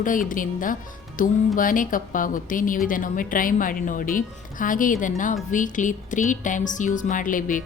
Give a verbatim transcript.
ಕೂಡ ಇದರಿಂದ ತುಂಬಾ ಕಪ್ಪಾಗುತ್ತೆ. ನೀವು ಇದನ್ನೊಮ್ಮೆ ಟ್ರೈ ಮಾಡಿ ನೋಡಿ. ಹಾಗೆ ಇದನ್ನು ವೀಕ್ಲಿ ತ್ರೀ ಟೈಮ್ಸ್ ಯೂಸ್ ಮಾಡಲೇಬೇಕು.